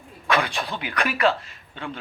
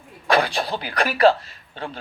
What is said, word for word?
아, 저 소비. 그러니까 여러분들